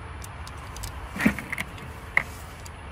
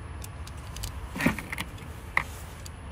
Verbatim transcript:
(no speech)